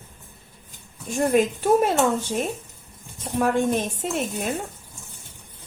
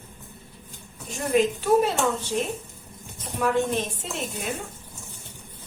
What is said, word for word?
Je vais tout mélanger pour mariner ces légumes.